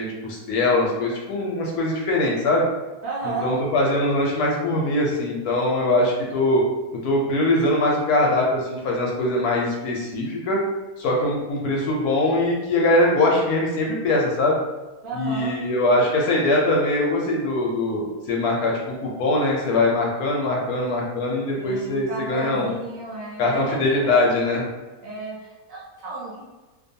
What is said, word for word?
de costela, as coisas tipo umas coisas diferentes, sabe. Então eu Aham. tô fazendo um lanche mais gourmet, assim, então eu acho que tô eu tô priorizando mais o cardápio, assim, de fazer umas coisas mais específica, só que um com preço bom e que a galera goste mesmo e sempre peça, sabe. Aham. E eu acho que essa ideia também eu gostei do do você marcar tipo um cupom, né, que você vai marcando, marcando, marcando e depois Sim, um você você ganha um cartãozinho, cartão é. fidelidade, né. É. Não, falando